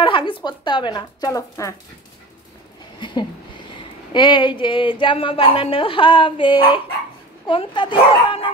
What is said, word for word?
আর Huggies পরতে হবে না চলো হ্যাঁ এই যে জামা বানানো হবে কোনটা দিয়ে